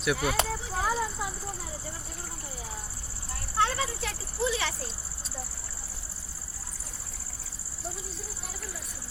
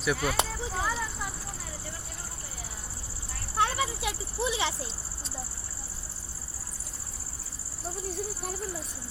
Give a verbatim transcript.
చెప్పు. చెట్టు పూలు కాసే